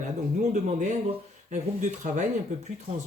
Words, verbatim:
Voilà, donc nous on demandait un, un groupe de travail un peu plus transversal.